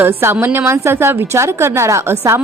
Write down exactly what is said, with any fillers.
सामान्य माणसाचा विचार करणारा असा